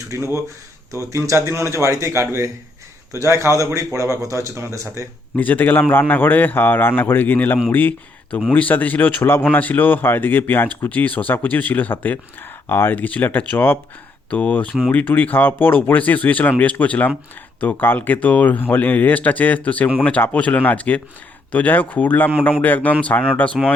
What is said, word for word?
ছুটি নেবো, তো তিন চার দিন মনে হচ্ছে বাড়িতেই কাটবে। তো যাই খাওয়া দাওয়া করি, পরে আবার কথা হচ্ছে তোমাদের সাথে। নিচেতে গেলাম রান্নাঘরে, আর রান্নাঘরে গিয়ে নিলাম মুড়ি। তো মুড়ির সাথে ছিল ছোলা ভোনা ছিল, আর এদিকে পেঁয়াজ কুচি শসা কুচিও ছিল সাথে, আর এদিকে ছিল একটা চপ। তো মুড়ি টুড়ি খাওয়ার পর উপরে এসে শুয়েছিলাম, রেস্ট করেছিলাম। তো কালকে তো রেস্ট আছে, তো সেরকম কোনো চাপও ছিল না আজকে। তো যাই হোক উঠলাম মোটামুটি একদম সাড়ে নটার সময়।